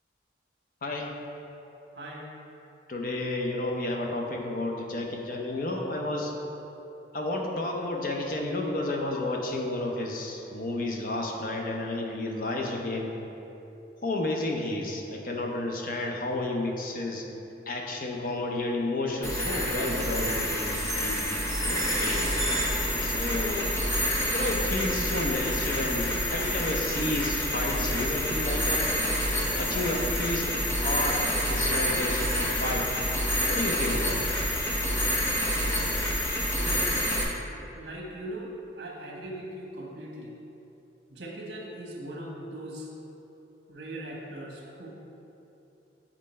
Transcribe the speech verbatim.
Hi, today, you know, we have a topic about the Jackie Chan. And, you know, I was, I want to talk about Jackie Chan, you know, because I was watching one of his movies last night and I realized again how amazing he is. I cannot understand how he mixes action, comedy, and emotion so well throughout his movies. So, you know, it feels so natural. Every time I see his fight scenes, I feel like I'm watching a piece of art instead of just a fight. What do you think about it? Jackie Chan is one of those rare actors who